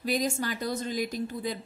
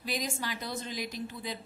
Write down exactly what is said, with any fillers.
various matters relating to their